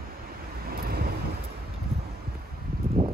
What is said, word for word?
(no speech)